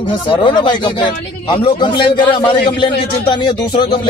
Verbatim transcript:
करो ना भाई कंप्लेन, हम लोग कंप्लेन करें, हमारी कंप्लेन की चिंता नहीं है, दूसरों की कंप्लेन